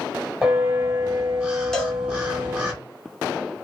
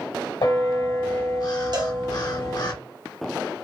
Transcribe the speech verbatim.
(no speech)